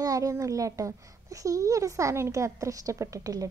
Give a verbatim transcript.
കാര്യമൊന്നുമില്ല കേട്ടോ. പക്ഷേ ഈ ഒരു സാധനം എനിക്ക് അത്ര ഇഷ്ടപ്പെട്ടിട്ടില്ല.